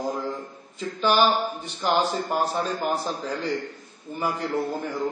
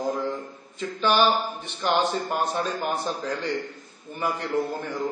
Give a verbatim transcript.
और चिट्टा जिसका आज से पाँच साढ़े पाँच साल पहले ऊना के लोगों ने